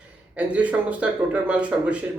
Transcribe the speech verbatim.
NGO সংস্থা total মাল সর্বশেষ